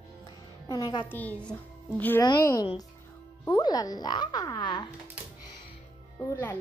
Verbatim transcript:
And I got these drinks. Ooh la la. Ooh la la.